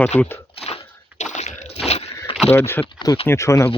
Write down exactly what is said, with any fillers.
А тут далі тут нічого не буде.